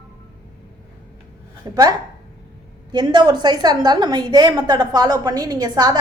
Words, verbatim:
இப்போ எந்த ஒரு சைஸாக இருந்தாலும் நம்ம இதே மெத்தடை ஃபாலோ பண்ணி நீங்கள் சாதா